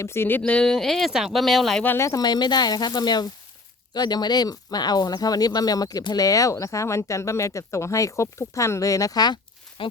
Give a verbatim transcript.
เอฟซีนิดนึงเอ๊ะสั่งป้าแมวหลายวันแล้วทำไมไม่ได้นะคะป้าแมวก็ยังไม่ได้มาเอานะคะวันนี้ป้าแมวมาเก็บให้แล้วนะคะวันจันทร์ป้าแมวจะส่งให้ครบทุกท่านเลยนะคะทั้ง